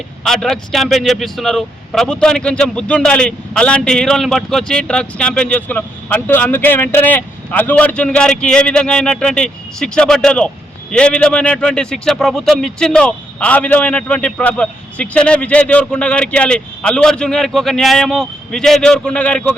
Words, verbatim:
ఆ drugs campaign చేపిస్తున్నారు. ప్రభుత్వానికి కొంచెం బుద్ధి ఉండాలి. అలాంటి హీరోలను పట్టుకొచ్చి డ్రగ్స్ క్యాంపెయిన్ చేసుకున్నారు అంటూ అందుకే వెంటనే అల్లు అర్జున్ గారికి ఏ విధంగా అయినటువంటి శిక్ష పడ్డదో, ఏ విధమైనటువంటి శిక్ష ప్రభుత్వం ఇచ్చిందో ఆ విధమైనటువంటి శిక్షనే విజయ్ దేవరకొండ గారికి ఇవ్వాలి. అల్లు అర్జున్ గారికి ఒక న్యాయము, విజయ్ దేవరకొండ గారికి ఒక